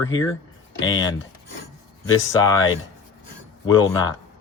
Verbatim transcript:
here, and this side will not.